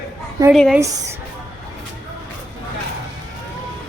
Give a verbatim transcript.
ನೋಡಿ ಗೈಸ್,